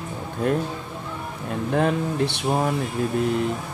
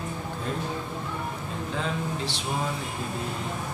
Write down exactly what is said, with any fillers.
Okay, and then this one it will be